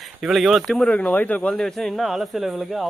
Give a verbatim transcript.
இவளுக்கு எவ்வளோ திமிரு இருக்கணும், வயிற்றுல குழந்தைய வச்சா என்ன அலசல் இவளுக்கு.